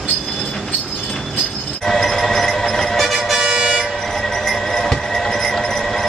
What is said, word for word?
(no speech)